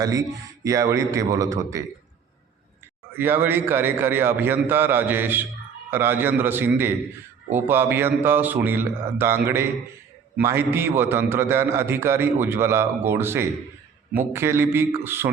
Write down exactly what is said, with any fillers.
झाली, यावेळी ते बोलत होते। यावेळी कार्यकारी अभियंता राजेश राजेंद्र शिंदे, उपअभियंता सुनील दांगडे, माहिती व तंत्रज्ञान अधिकारी उज्ज्वला गोडसे, मुख्य लिपिक